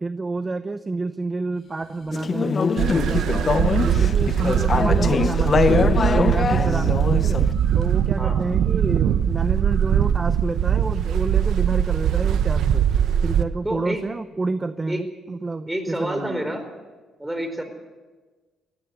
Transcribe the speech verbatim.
फिर तो हो जाके सिंगल सिंगल पार्ट बनाते keep it moving, keep it going because I'm a team player. तो वो क्या करते हैं कि मैनेजमेंट जो है वो टास्क लेता है और वो लेके डिवाइड कर देता है वो टास्क को, फिर जाके कोडर से कोडिंग करते हैं. मतलब एक सवाल था मेरा, मतलब एक सब